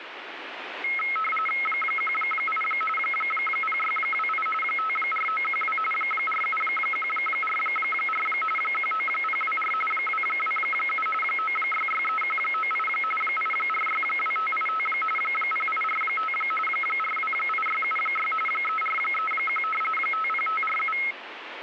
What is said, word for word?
(no speech)